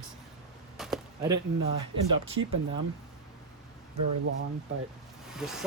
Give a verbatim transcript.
I didn't uh, end up keeping them very long, but just